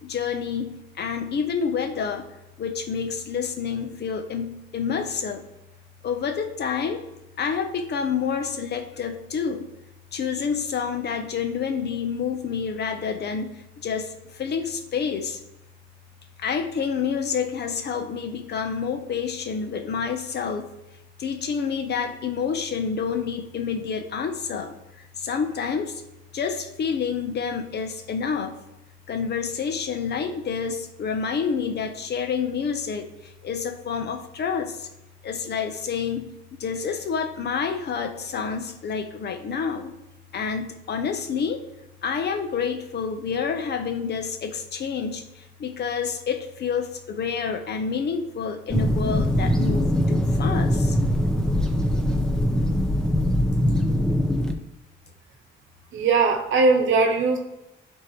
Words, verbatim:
journey, and even weather, which makes listening feel im- immersive. Over the time, I have become more selective too, choosing songs that genuinely move me rather than just filling space. I think music has helped me become more patient with myself, teaching me that emotion don't need immediate answer. Sometimes just feeling them is enough. Conversation like this remind me that sharing music is a form of trust. It's like saying, this is what my heart sounds like right now. And honestly, I am grateful we're having this exchange because it feels rare and meaningful in a world that moves too fast. Yeah, I am glad you